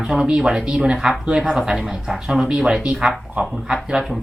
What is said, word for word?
ช่อง Rugby Variety ด้วยนะครับเพื่อให้ภาพข่าวสารใหม่ๆจากช่อง Rugby Variety ครับขอบคุณครับที่รับชม